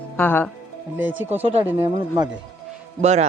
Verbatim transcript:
હા હા એટલે એસી કસોટાડીને એમને જ માગે. બરાબર.